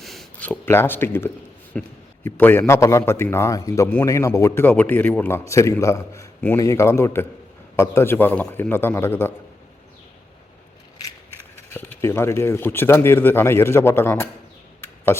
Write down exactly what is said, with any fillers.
So plastic இது. இப்போ என்ன பண்ணலான்னு பார்த்தீங்கன்னா, இந்த மூணையும் நம்ம ஒட்டுக்கா போட்டு எரி போடலாம். சரிங்களா? மூணையும் கலந்து விட்டு பற்ற வச்சு பார்க்கலாம் என்ன தான் நடக்குதா. எல்லாம் ரெடியாகுது. குச்சி தான் தீருது, ஆனால் எரிஞ்ச பாட்டை காணும். ஃபஸ்ட்